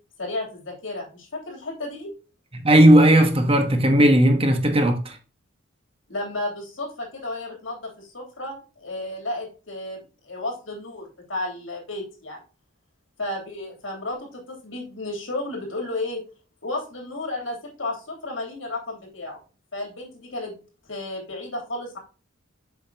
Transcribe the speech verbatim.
سريعة الذاكرة، مش فاكر الحتة دي. ايوه ايوه افتكرت، كملي يمكن افتكر اكتر. لما بالصدفة كده وهي بتنظف السفرة آه، لقت آه، وصل النور بتاع البيت يعني. فبي... فمراته بتتصل بيه من الشغل بتقول له ايه، وصل النور انا سبته على السفرة، ماليني الرقم بتاعه. فالبنت دي كانت آه، بعيدة خالص